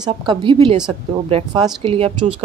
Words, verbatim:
आप कभी भी ले सकते हो। ब्रेकफास्ट के लिए आप चूज़